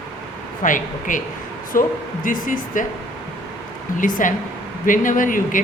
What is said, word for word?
five. Okay, so this is the listen. Whenever you get